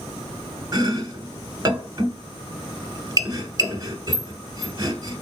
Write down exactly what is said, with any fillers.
(no speech)